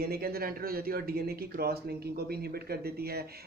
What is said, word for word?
DNA के अंदर enter हो जाती है और डीएनए की क्रॉस लिंकिंग को भी इनहिबिट कर देती है।